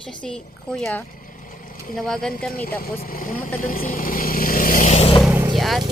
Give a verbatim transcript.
siya si kuya, tinawagan kami, tapos pumunta dun si si ate